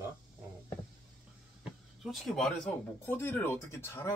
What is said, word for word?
어. 솔직히 말해서 뭐 코디를 어떻게 잘하